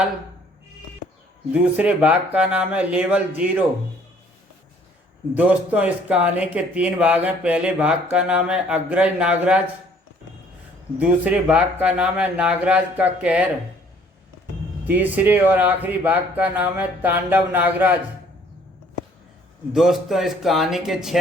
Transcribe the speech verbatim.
दूसरे भाग का नाम है लेवल जीरो। दोस्तों इस कहानी के तीन भाग हैं। पहले भाग का नाम है अग्रज नागराज, दूसरे भाग का नाम है नागराज का कहर, तीसरे और आखिरी भाग का नाम है तांडव नागराज। दोस्तों इस कहानी के छह